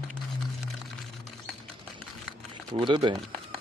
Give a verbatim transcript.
Tudo bem.